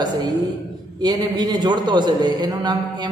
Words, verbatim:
છે એ એ ને બી ને જોડતો હશે એટલે એનું નામ એમ